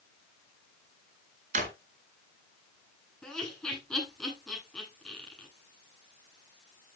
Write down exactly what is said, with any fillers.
(no speech)